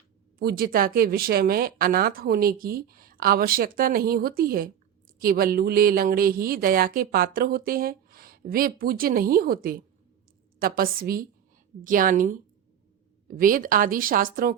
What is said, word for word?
पूज्यता के विषय में अनाथ होने की आवश्यकता नहीं होती है। केवल लूले लंगड़े ही दया के पात्र होते हैं, वे पूज्य नहीं होते। तपस्वी, ज्ञानी, वेद आदि शास्त्रों